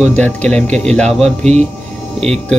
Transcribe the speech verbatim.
death claim के अलावा भी एक